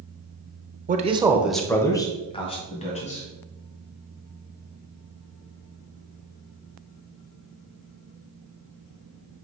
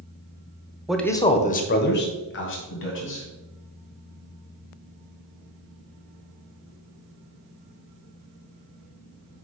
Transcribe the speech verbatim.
What is all this, brothers? Asked the Duchess.